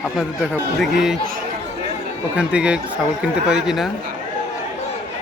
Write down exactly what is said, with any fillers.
আপনাদের দেখা দেখি ওখান থেকে ছাগল কিনতে পারি কিনা।